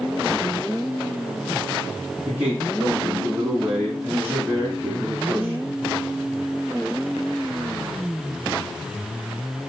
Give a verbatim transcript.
The gate is opened a little way, and Javert hears it approaching.